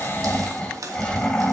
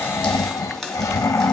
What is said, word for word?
(no speech)